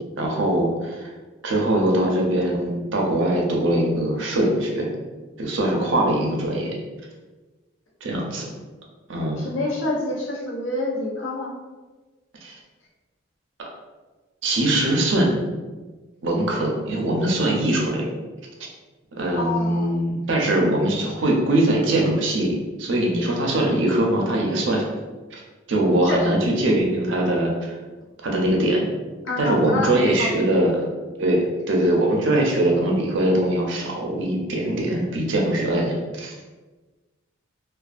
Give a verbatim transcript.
然后之后又到这边到国外读了一个摄影学，就算是跨了一个专业这样子。嗯，室内设计是属于理科吗？其实算文科，因为我们算艺术类。哦，嗯，但是我们是会归在建筑系里，所以你说它算理科吗？它也算。就我很难去界定它的它的那个点。但是啊，我知我们专业道你的好学的，对对对，我们专业学的可能理科的东西要少一点点，比建筑学来讲。